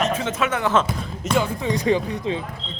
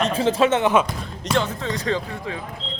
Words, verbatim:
근데 털다가 이제 와서 또 여기서 옆에서 또 옆